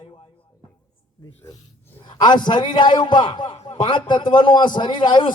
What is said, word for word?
આ શરીર આવ્યું બા પાંચ તત્વનું આ શરીર આવ્યું